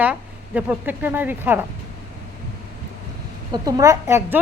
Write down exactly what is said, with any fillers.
যে প্রত্যেকটা নারী খারাপ, তো তোমরা একজন